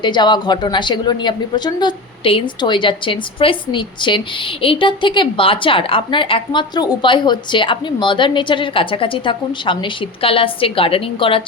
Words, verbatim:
ঘটে যাওয়া ঘটনা সেগুলো নিয়ে আপনি প্রচণ্ড টেনসড হয়ে যাচ্ছেন, স্ট্রেস নিচ্ছেন, এইটার থেকে বাঁচার আপনার একমাত্র উপায় হচ্ছে আপনি মাদার নেচারের কাছাকাছি থাকুন। সামনে শীতকাল আসছে, গার্ডেনিং করার